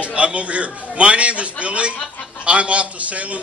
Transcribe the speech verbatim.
I'm over here. My name is Billy. I'm off to Salem.